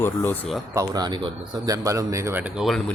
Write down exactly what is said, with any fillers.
ඔරලෝසුවක් පෞරාණික ඔරලෝසුවක්. දැන් බලමු මේක වැඩ ඕගොල්ලන්ට